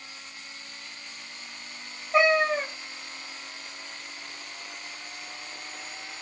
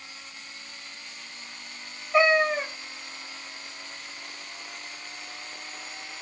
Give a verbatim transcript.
(no speech)